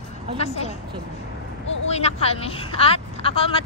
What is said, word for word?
Kasi uuwi na kami. At ako mat